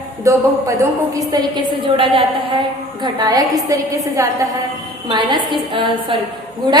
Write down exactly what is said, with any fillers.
दो बहुपदों को किस तरीके से जोड़ा जाता है, घटाया किस तरीके से जाता है, माइनस किस सॉरी गुणा